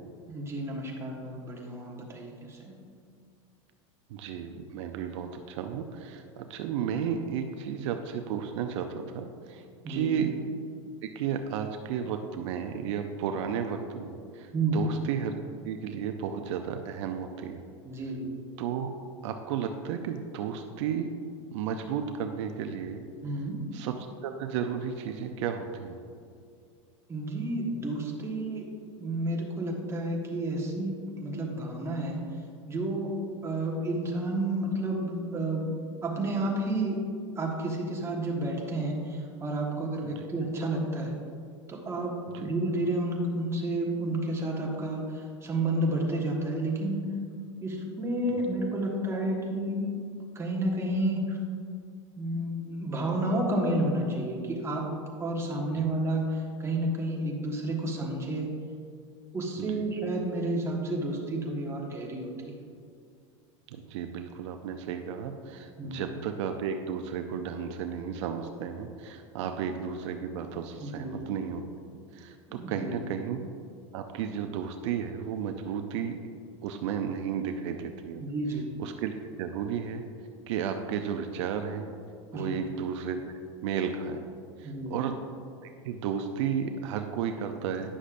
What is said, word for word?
जी, नमस्कार, बहुत बढ़िया हूँ, आप बताइए कैसे हैं? जी, मैं भी बहुत अच्छा हूँ। अच्छा, मैं एक चीज़ आपसे पूछना चाहता था कि जी। देखिए, आज के वक़्त में या पुराने वक़्त में हुँ। दोस्ती हर किसी के लिए बहुत ज़्यादा अहम होती है। जी, जी। तो आपको लगता है कि दोस्ती मजबूत करने के लिए हुँ। सबसे ज़्यादा ज़रूरी चीज़ें क्या होती हैं? जी, दोस्ती मेरे को लगता है कि ऐसी मतलब भावना है जो अ, इंसान मतलब अ, अपने आप ही आप किसी के साथ जब बैठते हैं और आपको अगर जी, व्यक्ति अच्छा लगता है, तो आप जी, धीरे-धीरे उन उनसे उनके साथ आपका संबंध बढ़ते जाता है। लेकिन इसमें मेरे को लगता है कि कहीं न कहीं उम, भावनाओं का मेल होना चाहिए कि आप और सामने जी, वाला कहीं न कहीं एक-दूसरे को समझे, उससे जी। शायद मेरे हिसाब से दोस्ती थोड़ी और गहरी होती है। जी, बिल्कुल आपने सही कहा। जब हुँ। तक आप एक-दूसरे को ढंग से नहीं समझते हैं, आप एक-दूसरे की बातों से जी, सहमत नहीं होते, तो कहीं न जी। कहीं आपकी जो दोस्ती है, वो मजबूती उसमें नहीं दिखाई देती है। जी, जी। उसके लिए ज़रूरी है कि आपके जो विचार हैं, वो जी, एक-दूसरे से मेल खाएँ। जी। और देखिए, दोस्ती हर कोई करता है।